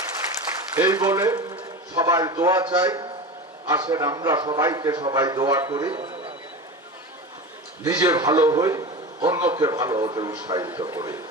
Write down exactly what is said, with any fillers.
এই বলে সবাই দোয়া চাই। আসেন আমরা সবাইকে সবাই দোয়া করি, নিজে ভালো হই, অন্যকে ভালো হতে উৎসাহিত করি।